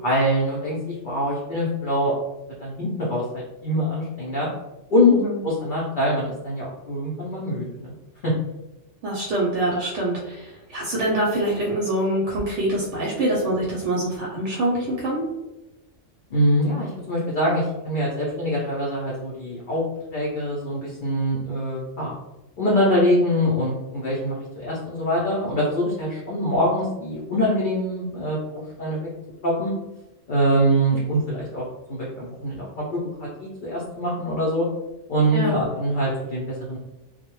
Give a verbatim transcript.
Weil du denkst dich: „Wow, ich bin im Flow“, aber das wird dann hinten raus halt immer anstrengender. Und Mhm. großer Nachteil, man ist dann ja auch irgendwann mal müde, ne? Das stimmt, ja, das stimmt. Hast du denn da vielleicht irgend so 'n konkretes Beispiel, dass man sich das mal so veranschaulichen kann? Hm, ja, ich würde zum Beispiel sagen, ich kann mir als Selbstständiger teilweise halt so die Aufträge so 'n bisschen, äh, ja, umeinander legen und gucken, welchen mache ich zuerst und so weiter. Und da versuche ich halt schon morgens die unangenehmen, äh, Bausteine wegzukloppen, ähm, und vielleicht auch zum Beispiel am Wochenende auch mal Bürokratie zuerst zu machen oder so. Und Ja. ja, dann halt zu den besseren